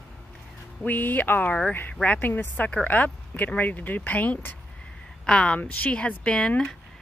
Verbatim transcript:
We are wrapping this sucker up, getting ready to do paint. Um, she has been